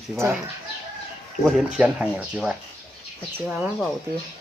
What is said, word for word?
สิว่าว่าเห็นเขียนให้สิว่าสิว่ามันเบาดี